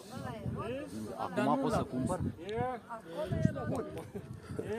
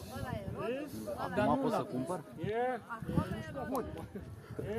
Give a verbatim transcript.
Да ну ладно.